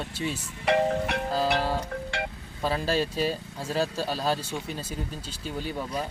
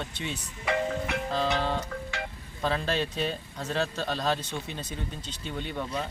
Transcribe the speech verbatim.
पच्चीस परंडा येथे हजरत अलहाज सोफी नसीरुद्दीन चिश्ती वली बाबा